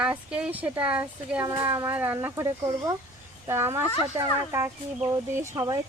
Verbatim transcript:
আজকেই সেটা আজকে আমরা আমার রান্না করে করব। তো আমার সাথে আমার কাকি বৌদি সবাই